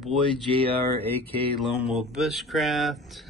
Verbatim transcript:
Boy J R, aka Lone Wolf Bushcraft.